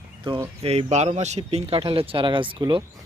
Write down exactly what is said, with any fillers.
তো এই বারো মাসি পিঙ্ক কাঁঠালের চারা গাছগুলো